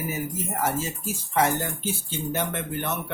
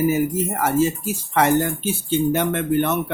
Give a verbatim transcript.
energy है और ये किस फाइलम किस किंगडम में बिलोंग